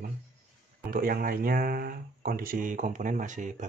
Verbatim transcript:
Untuk yang lainnya kondisi komponen masih bagus.